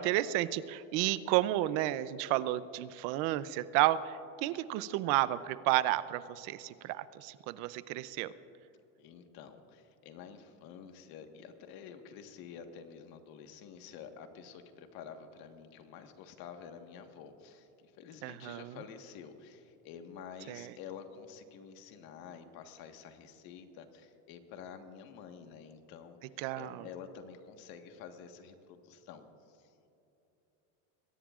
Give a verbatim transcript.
interessante. E como, né, a gente falou de infância, e tal, quem que costumava preparar para você esse prato, assim, quando você cresceu? Então, é na infância e até eu crescer, até mesmo na adolescência, a pessoa que preparava para mim, que eu mais gostava, era a minha avó, que infelizmente já Aham, faleceu. É, mas certo. ela conseguiu ensinar e passar essa receita é, para minha mãe, né? Então, é, Legal. ela também consegue fazer essa reprodução.